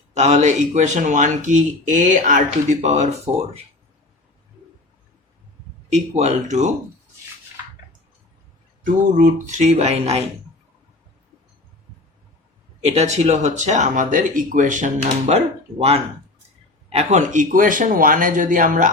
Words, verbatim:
তাহলে equation one কি, a r to the power four equal to two root three by nine। এটা ছিল হচ্ছে আমাদের ইকুয়েশন নাম্বার ওয়ান। এখন ইকুয়েশন ওয়ানে যদি আমরা